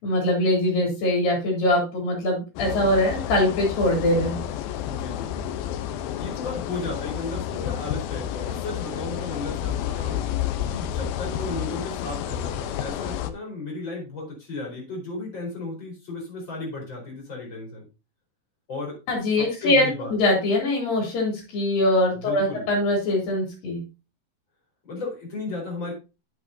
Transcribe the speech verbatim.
मतलब लेज़ीनेस से या फिर जो आप मतलब ऐसा हो रहा है ना कल पे छोड़ दे रहे हो। बिल्कुल, बिल्कुल। ये थोड़ा हो जाता है कि अंदर से ना आलस रहता है और सच बताऊँ तो अंदर से ऐसा लगता है कि जब तक उन लोगों के साथ रहूँ, ऐसा लगता था मेरी लाइफ़ बहुत अच्छी जा रही है। तो जो भी टेंशन होती सुबह-सुबह सारी बढ़ जाती थी सारी टेंशन। और हाँ जी, एक सबसे शेयर बड़ी हो बात जाती है ना इमोशंस की और थोड़ा-सा बिल्कुल, कन्वर्सेशंस की। मतलब इतनी ज़्यादा हमारी